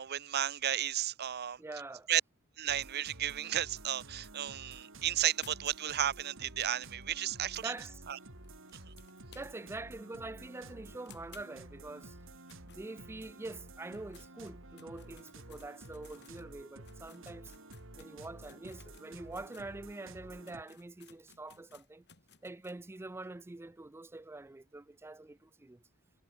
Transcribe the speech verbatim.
when manga is um Yeah. spread online, which is giving us uh, um insight about what will happen until the anime, which is actually That's uh, That's exactly because I feel that's an issue of manga guys because they feel yes, I know it's cool to know things before that's the original way, but sometimes when you watch anime, yes, when you watch an anime and then when the anime season is stopped or something, like when season one and season two, those type of animes, the- which has only two seasons.